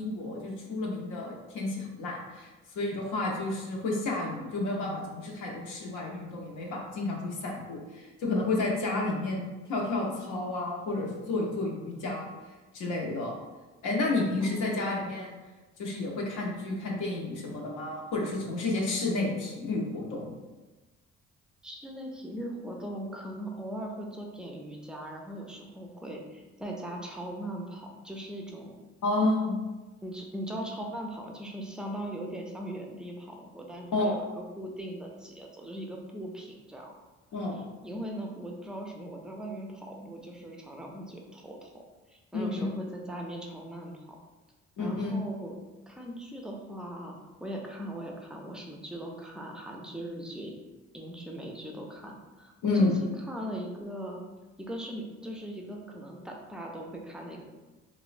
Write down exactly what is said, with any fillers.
英国就是出了名的天气很烂，所以的话就是会下雨，就没有办法从事太多室外运动，也没法经常出去散步，就可能会在家里面跳跳操啊，或者是做一做瑜伽之类的。哎，那你平时在家里面就是也会看剧、看电影什么的吗？或者是从事一些室内体育活动？室内体育活动可能偶尔会做点瑜伽，然后有时候会在家超慢跑，就是一种，哦你知你知道超慢跑就是相当于有点像原地跑步，但是它有一个哦，固定的节奏，就是一个步频这样。嗯因为呢，我不知道为什么我在外面跑步就是常常会觉得头痛，然后有时候会嗯在家里面超慢跑。然嗯嗯后看剧的话，我也看，我也看，我什么剧都看，韩剧、日剧、英剧、美剧都看。我最近嗯看了一个，一个是就是一个可能大大家都会看的一个。